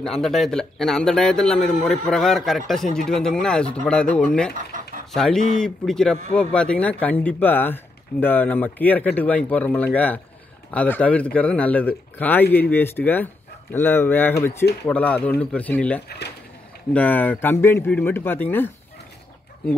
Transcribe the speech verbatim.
அந்த டயத்தில் ஏன்னா அந்த டயத்தில் நம்ம இது முறை பிரகாரம் கரெக்டாக செஞ்சுட்டு வந்தோம்னா அது சுத்தப்படாது. ஒன்று சளி பிடிக்கிறப்போ பார்த்திங்கன்னா கண்டிப்பாக இந்த நம்ம கீரைக்கட்டுக்கு வாங்கி போடுறோமில்லங்க அதை தவிர்த்துக்கிறது நல்லது. காய்கறி வேஸ்ட்டுக நல்லா வேக வச்சு போடலாம், அது ஒன்றும் பிரச்சனை இல்லை. இந்த கம்பெனி ஃபீடு மட்டும் பார்த்திங்கன்னா